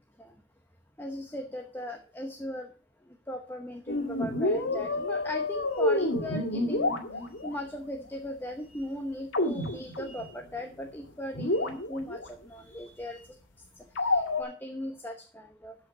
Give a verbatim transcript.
Yeah. As you said that uh, as you are proper maintain proper parent diet, but I think for if you are eating too much of vegetable, there is no need to be the proper diet. But if you are eating too much of non-veg, they are just containing such kind of